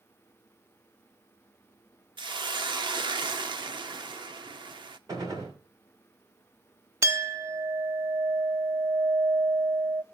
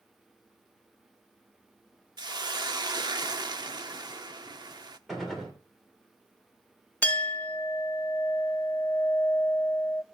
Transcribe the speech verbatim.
(no speech)